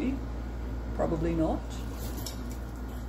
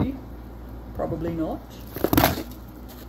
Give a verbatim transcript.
Probably not.